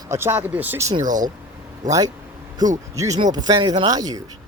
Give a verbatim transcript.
A child could be a sixteen-year-old, right, who use more profanity than I use.